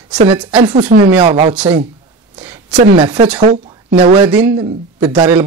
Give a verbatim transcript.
سنة ألف وثمانمائة وأربعة وتسعين تم فتح نواد بالدار